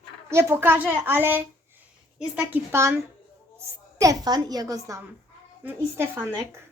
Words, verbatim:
Nie pokażę, ale jest taki pan Stefan, ja go znam. I Stefanek.